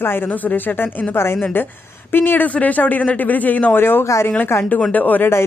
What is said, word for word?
ായിരുന്നു സുരേഷ് ഏട്ടൻ എന്ന് പറയുന്നുണ്ട്. പിന്നീട് സുരേഷ് അവിടെ ഇരുന്നിട്ട് ഇവർ ചെയ്യുന്ന ഓരോ കാര്യങ്ങളും കണ്ടുകൊണ്ട് ഓരോ